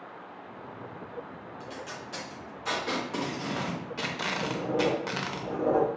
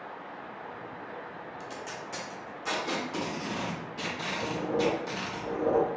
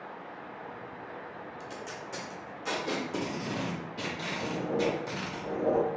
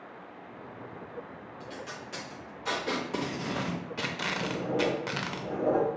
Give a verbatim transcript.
(no speech)